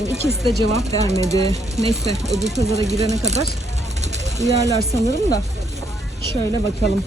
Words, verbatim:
İkisi de cevap vermedi. Neyse öbür pazara girene kadar uyarlar sanırım da. Şöyle bakalım.